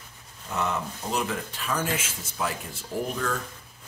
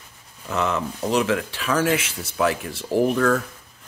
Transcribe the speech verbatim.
Um, a little bit of tarnish. This bike is older.